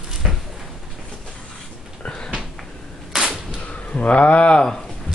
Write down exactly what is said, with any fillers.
Wow.